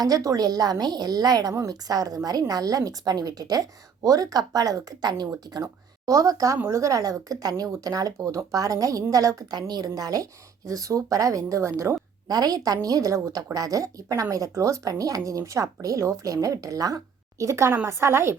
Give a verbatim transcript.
மஞ்சத்தூள் எல்லாமே எல்லா இடமும் மிக்ஸ் ஆகிறது மாதிரி நல்லா மிக்ஸ் பண்ணி விட்டுட்டு ஒரு கப் அளவுக்கு தண்ணி ஊற்றிக்கணும். கோவக்காய் முழுகிற அளவுக்கு தண்ணி ஊற்றினாலே போதும். பாருங்கள், இந்த அளவுக்கு தண்ணி இருந்தாலே இது சூப்பராக வெந்து வந்துடும். நிறைய தண்ணியும் இதில் ஊற்றக்கூடாது. இப்போ நம்ம இதை க்ளோஸ் பண்ணி அஞ்சு நிமிஷம் அப்படியே லோ ஃப்ளேமில் விட்டுடலாம். இதுக்கான மசாலா